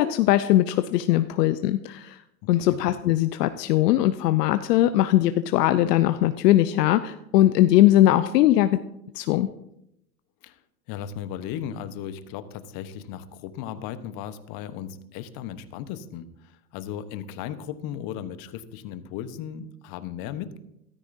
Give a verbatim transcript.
Ja, zum Beispiel mit schriftlichen Impulsen. Und so Okay. passende Situationen und Formate machen die Rituale dann auch natürlicher und in dem Sinne auch weniger gezwungen. Ja, lass mal überlegen. Also ich glaube tatsächlich, nach Gruppenarbeiten war es bei uns echt am entspanntesten. Also in Kleingruppen oder mit schriftlichen Impulsen haben mehr mit.